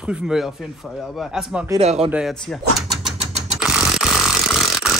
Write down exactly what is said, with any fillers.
prüfen will auf jeden Fall. Aber erstmal Räder runter jetzt hier.